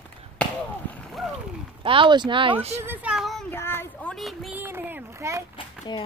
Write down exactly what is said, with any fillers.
That was nice. Don't do this at home, guys. Only me and him, okay? Yeah.